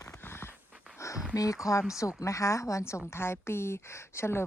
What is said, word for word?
มีความสุขนะคะวันส่งท้ายปีเฉลิม